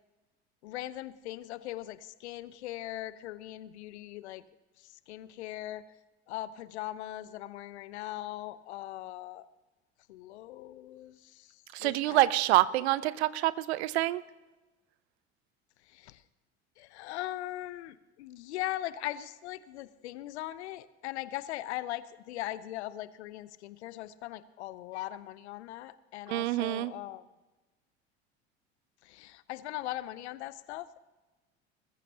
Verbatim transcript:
random things. Okay, it was like skincare, Korean beauty, like skincare, uh, pajamas that I'm wearing right now, uh, clothes. So do you like shopping on TikTok Shop is what you're saying? Um, yeah, like I just like the things on it. And I guess I, I liked the idea of like Korean skincare. So I spent like a lot of money on that. And also, mm-hmm. um, I spent a lot of money on that stuff.